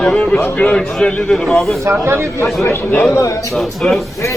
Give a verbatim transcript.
bir buçuk kilo üç yüz elli dedim abi. Sen de mi yapıyorsun? Vallahi.